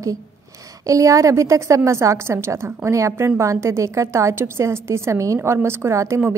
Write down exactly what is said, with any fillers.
की। इलियार अभी तक सब मजाक समझा था। उन्हें एप्रन बांधते देखकर ताज्जुब से हंसती समीन और मुस्कुराते मुबीन